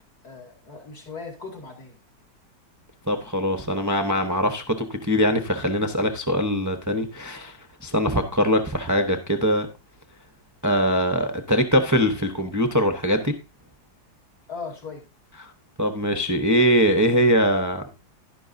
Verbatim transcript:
آه آه، مش روايات، كتب عادية. طب خلاص، انا ما ما ما اعرفش كتب كتير يعني، فخليني اسالك سؤال تاني. استنى افكر لك في حاجه كده. آه، انت ليك طب في ال- في الكمبيوتر والحاجات دي؟ اه شوية. طب ماشي، ايه ايه هي